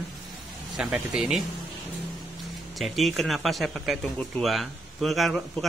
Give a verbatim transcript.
sampai detik ini. Jadi kenapa saya pakai tungku dua? Bukan bukan